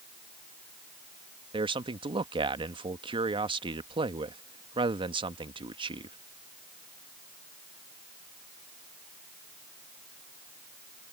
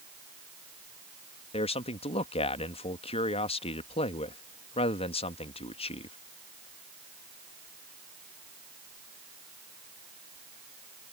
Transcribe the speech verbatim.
They are something to look at and for curiosity to play with, rather than something to achieve.